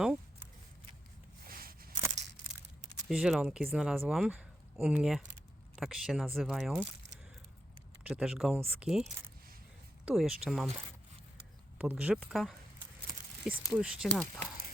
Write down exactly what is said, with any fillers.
Zielonki znalazłam. U mnie tak się nazywają. Czy też gąski. Tu jeszcze mam podgrzybka. I spójrzcie na to.